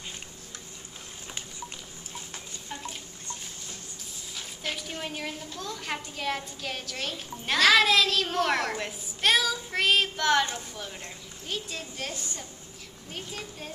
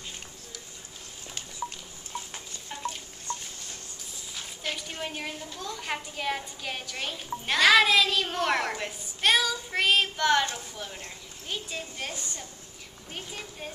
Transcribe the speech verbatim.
Thirsty when you're in the pool? Have to get out to get a drink? Not, Not anymore with Spill Free Bottle Floater. We did this. We did this.